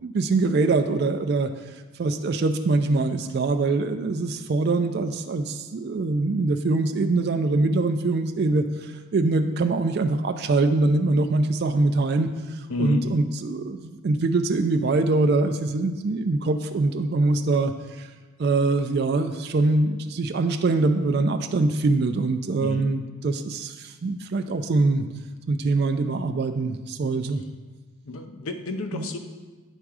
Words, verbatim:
'n bisschen gerädert oder oder fast erschöpft manchmal, ist klar, weil es ist fordernd als als, ähm, in der Führungsebene dann oder mittleren Führungsebene Ebene kann man auch nicht einfach abschalten, dann nimmt man doch manche Sachen mit heim und Mhm. und, äh, entwickelt sie irgendwie weiter oder sie sind im Kopf und und man muss da, äh, ja, schon sich anstrengen, damit man dann Abstand findet und, Mhm. ähm, das ist vielleicht auch so 'n so 'n Thema, an dem man arbeiten sollte. W wenn wenn du doch so